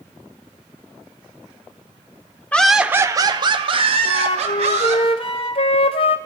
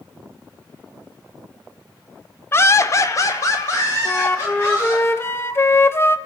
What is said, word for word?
(no speech)